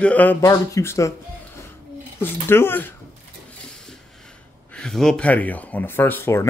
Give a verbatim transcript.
The uh, barbecue stuff. Let's do it. The little patio on the first floor.